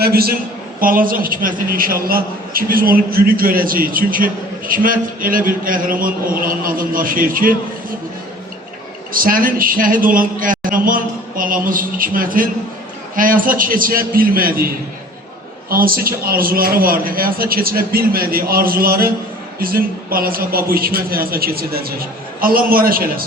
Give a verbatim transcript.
Və bizim balaca Hikmətin inşallah ki biz onu günü görəcəyik. Çünki Hikmət elə bir qəhrəman oğlanın adını daşıyır ki, sənin şəhid olan qəhrəman balamız Hikmətin həyata keçirə bilmədiyi, hansı ki arzuları vardı, həyata keçirə bilmədiyi arzuları bizim balaca babu Hikmət həyata keçirdəcək. Allah mübarək eləsin.